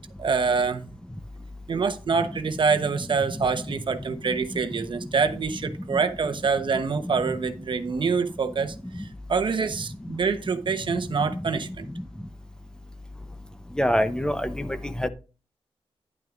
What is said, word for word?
Uh, we must not criticize ourselves harshly for temporary failures. Instead, we should correct ourselves and move forward with renewed focus. Progress is built through patience, not punishment. Yeah, and you know, ultimately, health